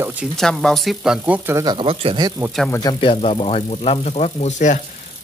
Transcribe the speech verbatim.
Hiệu chín trăm bao ship toàn quốc cho tất cả các bác chuyển hết một trăm phần trăm tiền và bảo hành một năm cho các bác mua xe.